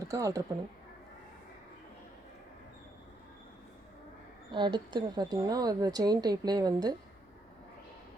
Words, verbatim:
Alter பண்ணு. அடுத்து பார்த்திங்கன்னா இந்த செயின் டைப்லேயே வந்து